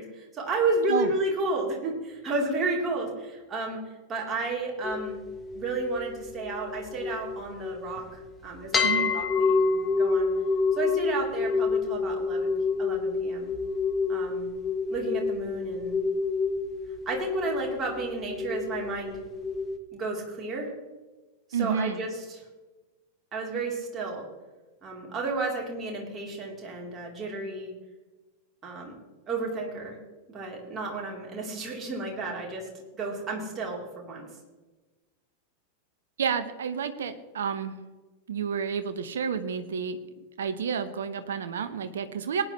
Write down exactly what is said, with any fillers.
So I was really, Oh. really cold. I was very cold. Um, but I, um, really wanted to stay out. I stayed out on the rock. Um, there's like a big rock that you go on. So I stayed out there probably till about eleven p eleven PM, um, looking at the moon, and I think what I like about being in nature is my mind goes clear. So I Mhm. just I was very still. Um, otherwise, I can be an impatient and, uh, jittery, um, overthinker, but not when I'm in a situation like that. I just go s I'm still for once. Yeah, th I like that, um, you were able to share with me the idea of going up on a mountain like that 'cause we